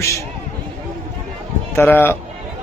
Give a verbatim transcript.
তারা